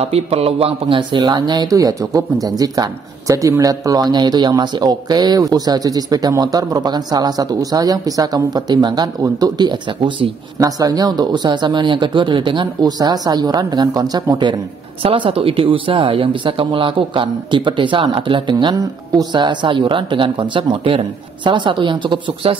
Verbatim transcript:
Tapi peluang penghasilannya itu ya cukup menjanjikan. Jadi melihat peluangnya itu yang masih oke, usaha cuci sepeda motor merupakan salah satu usaha yang bisa kamu pertimbangkan untuk dieksekusi. Nah, selanjutnya untuk usaha sampingan yang kedua adalah dengan usaha sayuran dengan konsep modern. Salah satu ide usaha yang bisa kamu lakukan di pedesaan adalah dengan usaha sayuran dengan konsep modern. Salah satu yang cukup sukses